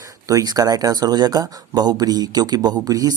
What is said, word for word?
तो इसका right answer हो जाएगा बहुव्रीहि, क्योंकि बहुव्रीहि